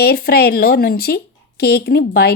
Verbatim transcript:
air ఫ్రైయర్లో నుంచి కేక్ని బయట